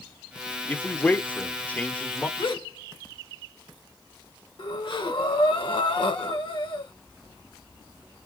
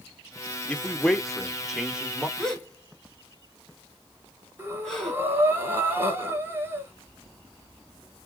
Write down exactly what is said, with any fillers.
If we wait for him to change his mind.